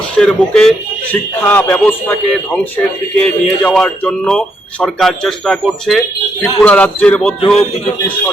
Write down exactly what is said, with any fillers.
দেশের বুকে শিক্ষা ব্যবস্থাকে ধ্বংসের দিকে নিয়ে যাওয়ার জন্য সরকার চেষ্টা করছে। ত্রিপুরা রাজ্যের মধ্যেও বিজেপি